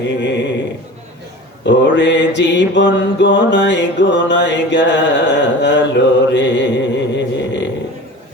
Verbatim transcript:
ওরে জীবন গোনায় গোনায় গেল রে।